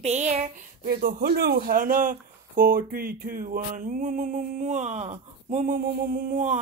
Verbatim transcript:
bear. We go, hello, Hannah. Four, three, two, one. Mwah, mwah, mwah, mwah. Mwah, mwah, mwah, mwah, mwah.